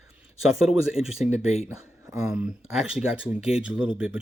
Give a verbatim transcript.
So I thought it was an interesting debate. Um, I actually got to engage a little bit, but